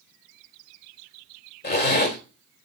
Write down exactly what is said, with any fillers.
(no speech)